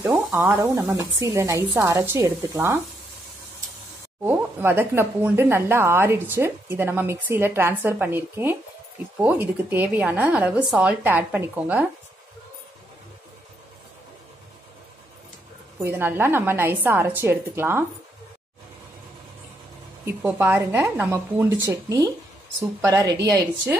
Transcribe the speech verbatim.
ஆறவும் நம்ம மிக்சியில நைஸா அரைச்சு எடுத்துக்கலாம். இப்போ வதக்கின பூண்டு நல்லா ஆறிடுச்சு. இதை நம்ம மிக்சியில டிரான்ஸ்ஃபர் பண்ணிருக்கேன். இப்போ இதுக்கு தேவையான அளவு சால்ட் ஆட் பண்ணிக்கோங்க. இப்போ இதை நல்லா நம்ம நைஸா அரைச்சு எடுத்துக்கலாம். இப்போ பாருங்க நம்ம பூண்டு சட்னி சூப்பரா ரெடி ஆயிடுச்சு.